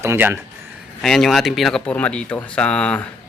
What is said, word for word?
Itong dyan. Ayan yung ating pinaka-forma dito sa